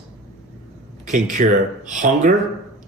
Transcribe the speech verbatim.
can cure hunger,